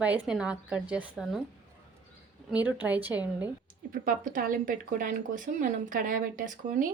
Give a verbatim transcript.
Rice నేను half cut చేస్తాను, మీరు ట్రై చేయండి. ఇప్పుడు పప్పు తాలింపు పెట్టుకోవడానికి కోసం మనం కడాయి పెట్టేసుకొని